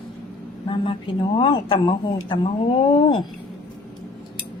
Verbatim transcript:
มามาพี่น้องตำมะฮุงตำมะฮุง